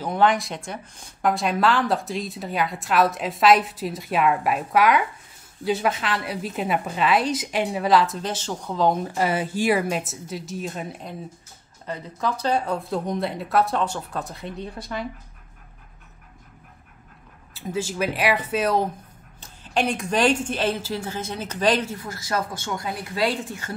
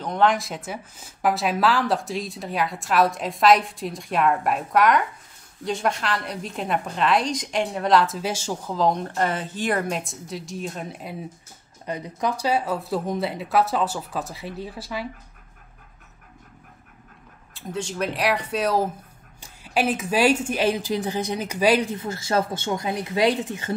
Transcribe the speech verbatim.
online zetten. Maar we zijn maandag drieëntwintig jaar getrouwd en vijfentwintig jaar bij elkaar. Dus we gaan een weekend naar Parijs. En we laten Wessel gewoon uh, hier met de dieren en uh, de katten. Of de honden en de katten. Alsof katten geen dieren zijn. Dus ik ben erg veel... En ik weet dat hij eenentwintig is. En ik weet dat hij voor zichzelf kan zorgen. En ik weet dat hij genoeg...